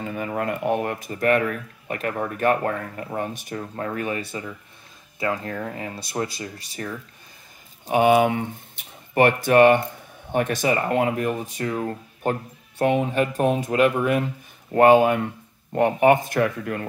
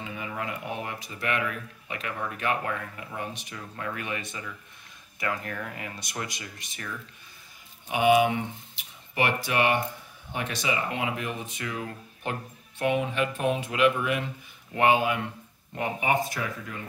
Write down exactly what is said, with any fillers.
and then run it all the way up to the battery. Like I've already got wiring that runs to my relays that are down here and the switch is here. Um, but uh, like I said, I want to be able to plug phone, headphones, whatever in while I'm while I'm off the tractor doing work.